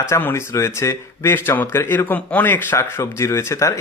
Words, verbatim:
কাঁচামরিচ রয়েছে বেশ চমৎকার, এরকম অনেক শাকসবজি রয়েছে তার